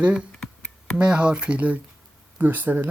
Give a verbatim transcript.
M harfiyle gösterelim.